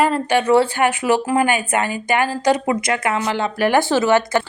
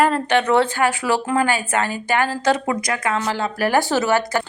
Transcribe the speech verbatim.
त्यानंतर रोज हा श्लोक म्हणायचा आणि त्यानंतर पुढच्या कामाला आपल्याला सुरुवात कर